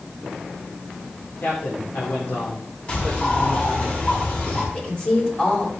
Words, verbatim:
Captain, I went on. It can see it all.